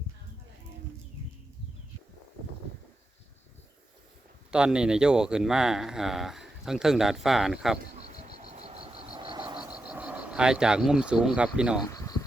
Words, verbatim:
ตอนนี้นายโยขึ้นมาอ่าทั้งเทิงดาดฟ้านะครับถ่ายจากมุมสูงครับพี่น้อง